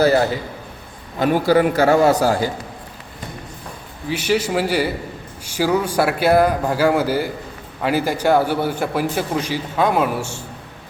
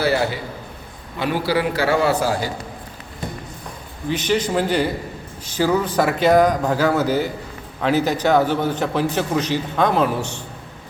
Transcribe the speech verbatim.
आहे, अनुकरण करावं असं आहे. विशेष म्हणजे शिरूरसारख्या भागामध्ये आणि त्याच्या आजूबाजूच्या पंचक्रोशीत हा माणूस